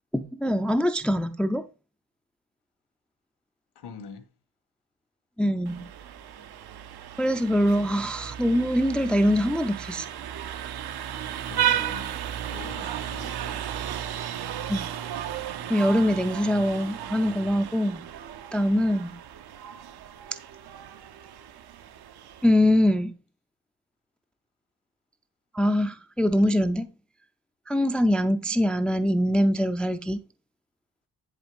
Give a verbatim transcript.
어, 아무렇지도 않아, 별로? 부럽네. 응. 그래서 별로, 아, 너무 힘들다 이런 적 한 번도 없었어. 응. 여름에 냉수 샤워 하는 걸로 하고, 그다음은, 음, 아, 이거 너무 싫은데? 항상 양치 안 한 입냄새로 살기.